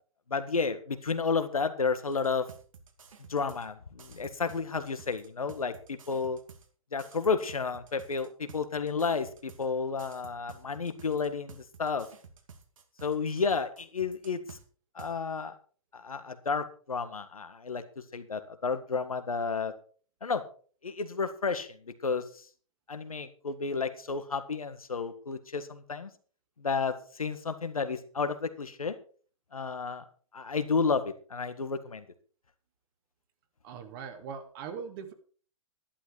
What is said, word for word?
But yeah, between all of that, there's a lot of drama. Exactly how you say, you know, like people, yeah, corruption, people, people telling lies, people uh, manipulating the stuff. So yeah, it, it, it's uh, a, a dark drama. I I like to say that a dark drama that I don't know. It, it's refreshing because anime could be like so happy and so cliche sometimes that seeing something that is out of the cliche, uh, I, I do love it and I do recommend it. All right. Well, I will def-